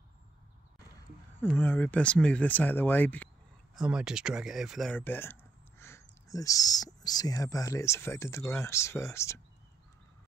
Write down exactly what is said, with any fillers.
Right, we best move this out of the way. I might just drag it over there a bit. Let's see how badly it's affected the grass first.